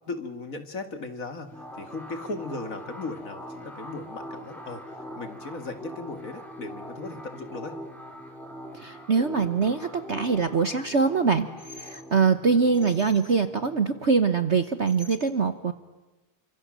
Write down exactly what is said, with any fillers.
Tự nhận xét, tự đánh giá hả? Thì không cái khung giờ nào, cái buổi nào chính là cái buổi bạn cảm giác, ờ, mình chính là rảnh nhất cái buổi đấy đấy, để mình có thể tận dụng được ấy? Nếu mà nén hết tất cả thì là buổi sáng sớm á bạn. Ờ, tuy nhiên là do nhiều khi là tối mình thức khuya mình làm việc á bạn, nhiều khi tới một